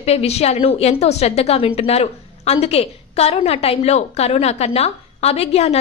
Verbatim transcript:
చెప్పే విషయాలను ఎంతో శ్రద్ధగా వింటున్నారు. అందుకే కరోనా టైంలో కరోనా కన్నా అభిజ్ఞాన